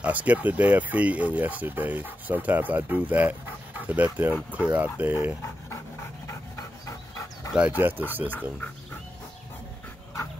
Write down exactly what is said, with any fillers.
I skipped a day of feeding yesterday. Sometimes I do that to let them clear out their digestive system.